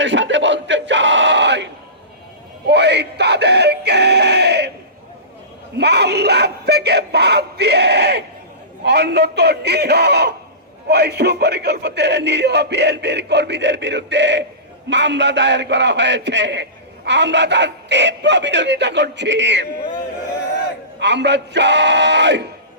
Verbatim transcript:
সাথে বলতে চাই, ওই তাদেরকে মামলা থেকে বাদ দিয়ে অন্যত নিরীহ ওই সুপরিকল্পিত নিরীহ বিএনপির কর্মীদের বিরুদ্ধে মামলা দায়ের করা হয়েছে। আমরা তার তীব্র বিরোধিতা করছি। আমরা চাই